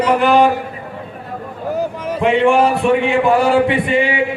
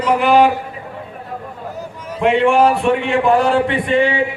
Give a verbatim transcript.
पगार पैलवान स्वर्गीय बालाराव शेख